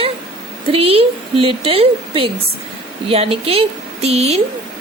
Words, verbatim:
three little pigs, यानी कि तीन